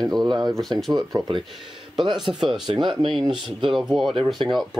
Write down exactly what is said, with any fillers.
It will allow everything to work properly. But that's the first thing. That means that I've wired everything up